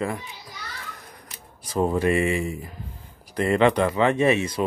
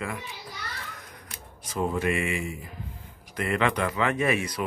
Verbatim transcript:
sobre tela atarraya y sobre